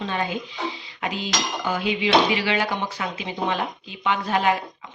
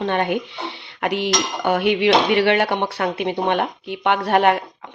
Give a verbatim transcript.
होणार आहे. आधी हे विरघळला का मग सांगते मी तुम्हाला की पाक झाला